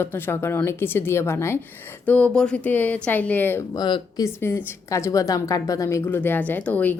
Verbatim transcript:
যত্ন সহকারে অনেক কিছু দিয়ে বানায়। তো বরফিতে চাইলে কিশমিশ, কাজু বাদাম, কাঠবাদাম এগুলো দেওয়া যায়। তো ওই